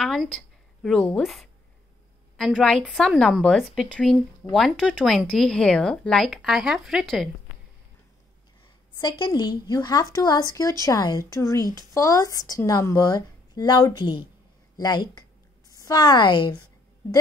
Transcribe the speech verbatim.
Aunt Rose and write some numbers between one to twenty here like I have written. Secondly, you have to ask your child to read first number loudly like five.